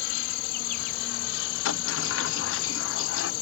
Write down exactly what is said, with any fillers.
(no speech)